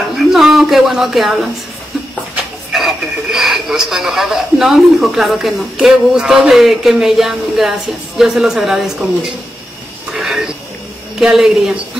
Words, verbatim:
No, qué bueno que hablas. ¿No está enojada? No, mi hijo, claro que no. Qué gusto no. de que me llamen, gracias. Yo se los agradezco mucho. Qué alegría.